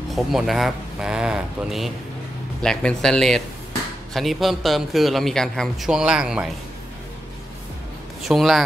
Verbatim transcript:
ครบหมดนะครับมาตัวนี้แหลกเป็นสแตนเลสคันนี้เพิ่มเติมคือเรามีการทำช่วงล่างใหม่ช่วงล่าง